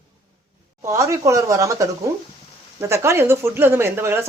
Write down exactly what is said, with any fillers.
பார்வை கோளாறு வராமல் தடுக்கும். இந்த தக்காளி வந்து ஃபுட்டில் வந்து நம்ம எந்த வகையில்